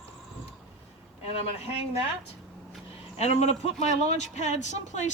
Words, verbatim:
And I'm going to hang that. And I'm going to put my launch pad someplace